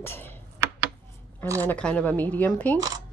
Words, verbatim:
and then a kind of a medium pink.